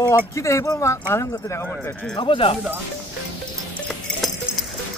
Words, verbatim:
어, 기대해볼 만한 것도 내가 볼 때. 네. 가보자. 갑니다.